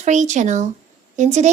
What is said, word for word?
Free channel. In today's